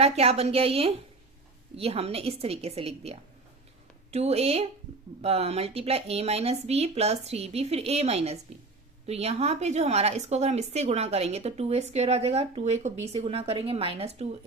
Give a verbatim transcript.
क्या बन गया, ये ये हमने इस तरीके से लिख दिया, to A multiply A minus B plus three B फिर ए माइनस बी। तो यहाँ पे जो हमारा, इसको अगर हम इससे गुणा करेंगे तो टू ए स्क्वायर आ जाएगा, टू ए को बी से गुणा करेंगे माइनस टू